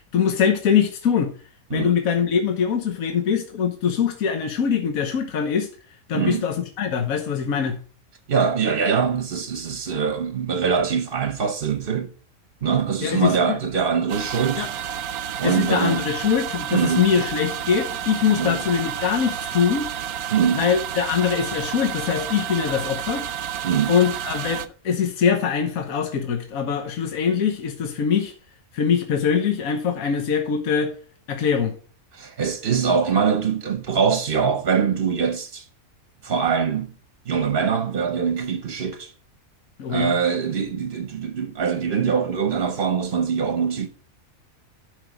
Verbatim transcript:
Du musst selbst ja nichts tun. Wenn du mit deinem Leben und dir unzufrieden bist und du suchst dir einen Schuldigen, der schuld dran ist, dann bist du aus dem Schneider. Weißt du, was ich meine? Ja, ja, ja, ja. Es ist, es ist äh, relativ einfach, simpel. Ne? Das Ja, ist das immer ist, der, der andere schuld. ja, es Und ist der wenn, andere schuld, dass es hm, mir schlecht geht. Ich muss dazu nämlich gar nichts tun, hm, weil der andere ist ja schuld. Das heißt, ich bin ja das Opfer. hm, Und äh, weil- es ist sehr vereinfacht ausgedrückt, aber schlussendlich ist das für mich, für mich persönlich einfach eine sehr gute Erklärung. es ist auch, ich meine, du äh, brauchst ja auch, wenn du jetzt vor allem junge Männer werden ja in den Krieg geschickt. Oh ja. Äh, die, die, die, die, also die sind ja auch in irgendeiner Form, muss man sie ja auch motivieren